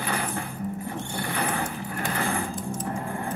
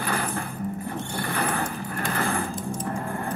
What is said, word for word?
(no speech)